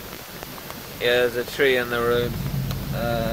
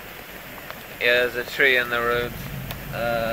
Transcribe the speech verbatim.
Yeah, there's a tree in the road. Uh,